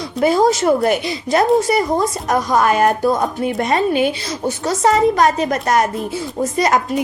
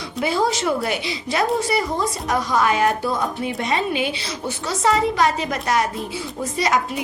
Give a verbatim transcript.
बेहोश हो गए। जब उसे होश आया तो अपनी बहन ने उसको सारी बातें बता दी। उसे अपनी